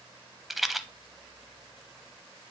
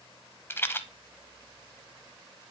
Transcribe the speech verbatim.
(no speech)